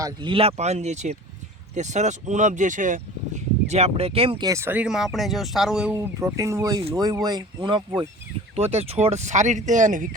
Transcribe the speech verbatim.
લીલા પાન જે છે તે સરસ ઉણપ જે છે, જે આપણે કેમ કે શરીરમાં આપણે જો સારું એવું પ્રોટીન હોય, લોહી હોય, ઉણપ હોય તો તે છોડ સારી રીતે અને